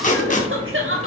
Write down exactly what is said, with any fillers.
(no speech)